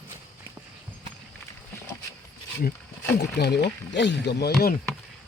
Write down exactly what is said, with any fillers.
Ugot nga ni oh. Ay, gamay yun.